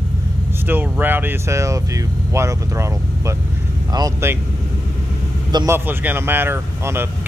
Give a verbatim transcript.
Still rowdy as hell if you wide open throttle, but I don't think the muffler's gonna matter on a